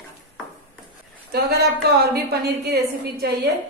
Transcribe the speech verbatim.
तो अगर आपको और भी पनीर की रेसिपी चाहिए